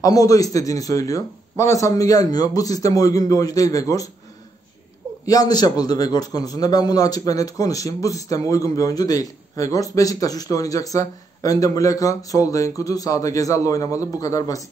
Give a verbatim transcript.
Ama o da istediğini söylüyor. Bana samimi gelmiyor. Bu sisteme uygun bir oyuncu değil Weghorst. Yanlış yapıldı Weghorst konusunda. Ben bunu açık ve net konuşayım. Bu sisteme uygun bir oyuncu değil Weghorst. Beşiktaş üçlü oynayacaksa önde Muleka, solda Enkudu, sağda Gezal'la oynamalı. Bu kadar basit.